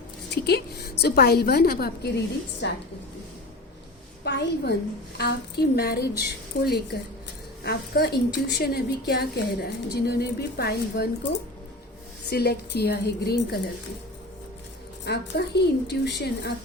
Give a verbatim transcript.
ठीक है। सो pile one, अब आपकी रीडिंग स्टार्ट करती है। पाइल वन, आपकी मैरिज को लेकर आपका इंट्यूशन अभी क्या कह रहा है? जिन्होंने भी पाइल वन को सिलेक्ट किया है ग्रीन कलर पे, आपका ही इंट्यूशन आप